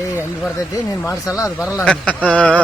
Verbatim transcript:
ಹೆಂಗ್ ಬರ್ತೈತಿ ನೀನ್ ಮಾಡ್ಸಲ್ಲ ಅದು ಬರಲ್ಲ